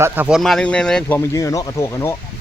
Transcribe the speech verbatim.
ถ้าฝนมาเร่งๆเร่งถ่วงมันยิงเนาะกระโถกกันเนาะ